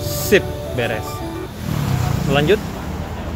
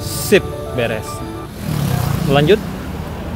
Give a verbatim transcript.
Sip, beres. Lanjut.